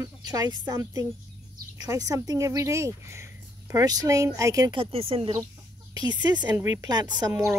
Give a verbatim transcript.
Try something. Try something every day. Purslane, I can cut this in little pieces and replant some more